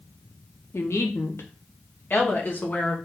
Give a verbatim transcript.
You needn't. Ella is aware of